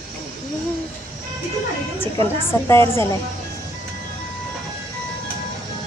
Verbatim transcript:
Chicken रस्सा तयार झालाय.